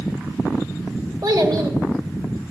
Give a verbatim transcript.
Hola, mire.